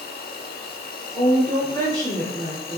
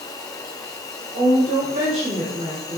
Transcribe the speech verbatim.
Oh, don't mention it, Matthew.